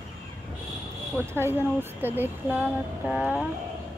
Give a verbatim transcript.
কোথায় যেন উঠতে দেখলাম একটা